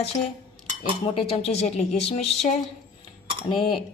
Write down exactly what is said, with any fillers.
છે, એક મોટી ચમચી જેટલી કિસમિસ છે અને